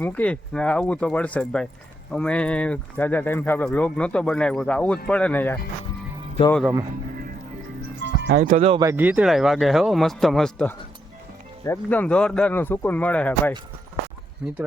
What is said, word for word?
મૂકી ને આવવું તો પડશે જ ભાઈ. અમે જાજા ટાઈમથી આપણે વ્લોગ નહોતો બનાવ્યો તો આવવું જ પડે ને યાર. જો તમે અહીં તો જો ભાઈ ગીતડાય વાગે હો મસ્ત મસ્ત એકદમ જોરદારનું સુકૂન મળે છે ભાઈ. મિત્રો